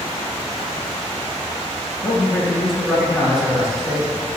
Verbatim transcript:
Come vi mette giusto qua in casa,